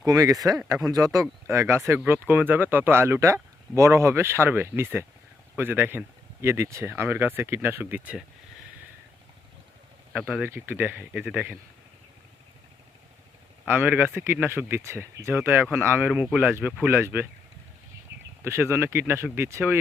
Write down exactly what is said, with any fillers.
কমে গেছে। এখন যত গাছের গ্রোথ কমে যাবে তত আলুটা বড় হবে, সারবে নিচে। ওই যে দেখেন ইয়ে দিচ্ছে, আমের গাছে কীটনাশক দিচ্ছে, আপনাদেরকে একটু দেখাই। এই যে দেখেন আমের গাছে কীটনাশক দিচ্ছে, যেহেতু এখন আমের মুকুল আসবে, ফুল আসবে, তো সেজন্য কীটনাশক দিচ্ছে। ওই